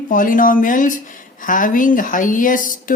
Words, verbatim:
polynomials having highest